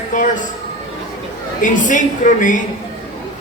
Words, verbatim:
in synchrony